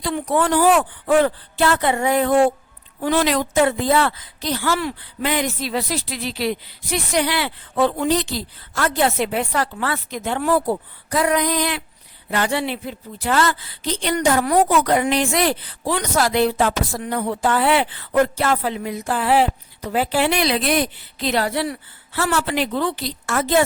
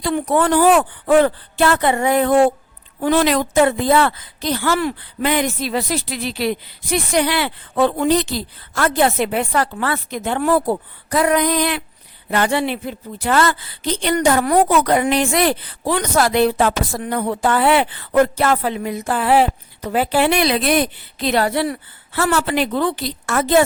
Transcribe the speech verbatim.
तुम कौन हो और क्या कर रहे हो? उन्होंने उत्तर दिया कि हम मैं ऋषि वशिष्ठ जी के शिष्य हैं और उन्हीं की आज्ञा से बैसाख मास के धर्मों को कर रहे हैं। राजन ने फिर पूछा कि इन धर्मों को करने से कौन सा देवता प्रसन्न होता है और क्या फल मिलता है? तो वह कहने लगे कि राजन, हम अपने गुरु की आज्ञा